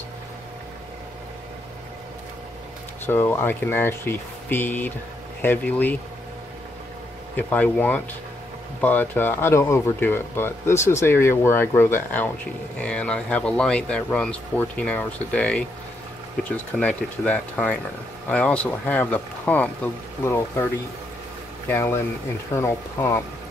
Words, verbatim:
So I can actually feed heavily if I want, but uh, I don't overdo it. But this is the area where I grow the algae, and I have a light that runs fourteen hours a day, which is connected to that timer. I also have the pump, the little thirty gallon internal pump